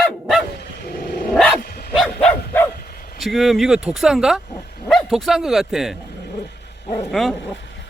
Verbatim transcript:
지금 이거 독사인가? 독사인 것 같아. 어?